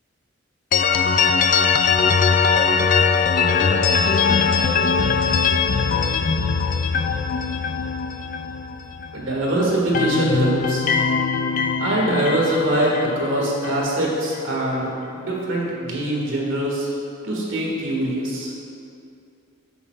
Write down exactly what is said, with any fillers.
Diversification helps. I diversify across assets and different game genres to stay curious.